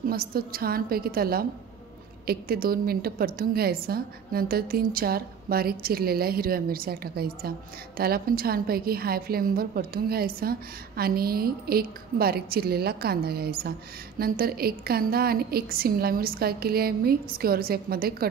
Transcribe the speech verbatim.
मस्त छानपैकी त्याला एक ते दोन मिनटं परतून घ्यायचं. नंतर तीन चार बारीक चिरलेल्या हिरव्या मिरच्या टाकायच्या. त्याला पण छानपैकी हाय फ्लेमवर परतून घ्यायचं आणि एक बारीक चिरलेला कांदा घ्यायचा. नंतर एक कांदा आणि एक शिमला मिर्च काय केली आहे मी स्क्वेअर शेपमध्ये कट